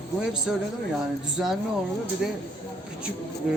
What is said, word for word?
Bu hep söylenir yani düzenli olmalı, bir de küçük